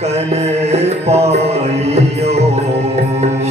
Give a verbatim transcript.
कन पाइयो।